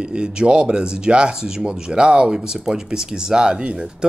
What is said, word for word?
de obras e de artes de modo geral, e você pode pesquisar ali, né? Então